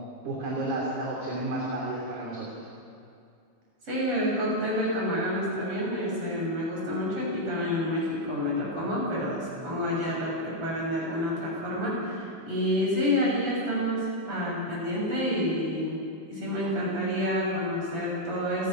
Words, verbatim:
buscando las, las opciones más válidas para nosotros. Sí, el cóctel de camarones también, ese me gusta mucho. Aquí también en México me lo como, pero supongo allá lo preparan de alguna otra forma. Y sí, ahí estamos al pendiente y, y sí me encantaría conocer todo eso.